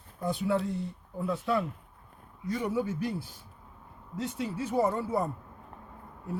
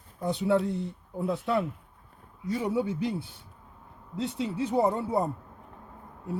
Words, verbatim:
as una understand, Europe no be beings. This thing, this war I don't do am. In